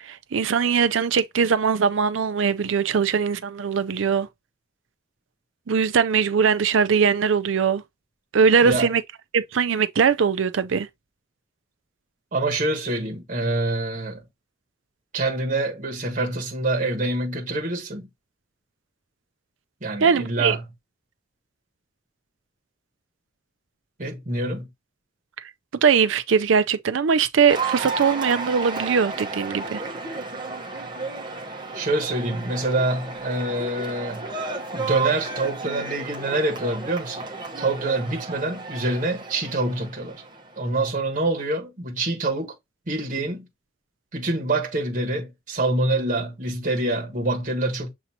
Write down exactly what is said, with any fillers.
İnsanın yine canı çektiği zaman zamanı olmayabiliyor. Çalışan insanlar olabiliyor. Bu yüzden mecburen dışarıda yiyenler oluyor. Öğle arası Ya yemekler yapılan yemekler de oluyor tabii. ama şöyle söyleyeyim. Ee, kendine böyle sefertasında evden yemek götürebilirsin. Yani Yani bu bir, illa et dinliyorum. bu da iyi fikir gerçekten ama işte fırsatı olmayanlar olabiliyor dediğim gibi. Şöyle söyleyeyim. Mesela ee, döner, tavuk dönerle ilgili neler yapıyorlar biliyor musun? Tavuk döner bitmeden üzerine çiğ tavuk takıyorlar. Ondan sonra ne oluyor? Bu çiğ tavuk bildiğin bütün bakterileri, Salmonella, Listeria, bu bakteriler çok